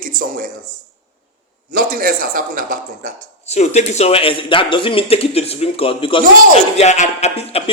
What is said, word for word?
it somewhere else. Nothing else has happened apart from that. So take it somewhere else. That doesn't mean take it to the Supreme Court because no! they are